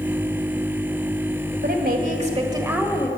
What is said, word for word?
But it may be expected hourly.